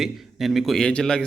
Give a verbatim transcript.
నేను మీకు ఏ జిల్లాకి